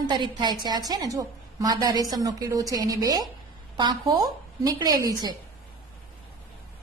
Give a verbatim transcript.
રૂપાંતરિત થાય છે. આ છે ને જો માદા રેશમનો કીડો છે એની બે પાંખો નીકળેલી છે.